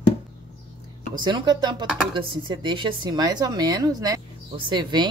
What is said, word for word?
Você nunca tampa tudo assim, você deixa assim mais ou menos, né? Você vem